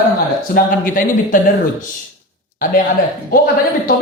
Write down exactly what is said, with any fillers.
Ada. Sedangkan kita ini bitadarruj. Ada yang ada. Oh katanya bitomi.